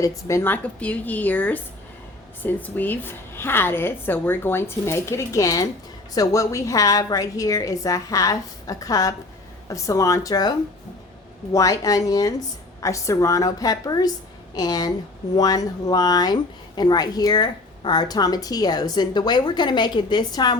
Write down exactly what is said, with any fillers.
It's been like a few years since we've had it, so we're going to make it again. So what we have right here is a half a cup of cilantro, white onions, our serrano peppers, and one lime. And right here are our tomatillos. And the way we're going to make it this time,